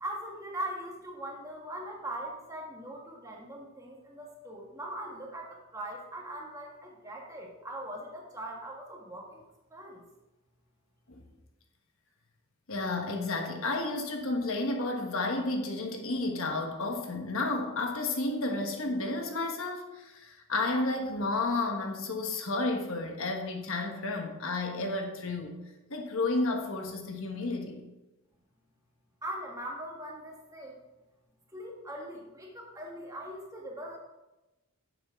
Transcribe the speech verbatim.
As a kid, I used to wonder why my parents said no to random things in the store. Now I look at the price and I'm like, I get it. I wasn't a child, I was a walking expense. Yeah, exactly. I used to complain about why we didn't eat out often. Now, after seeing the restaurant bills myself, I'm like, Mom, I'm so sorry for every tantrum I ever threw. Like growing up forces the humility. I remember when they said, sleep early, wake up early. I used to rebel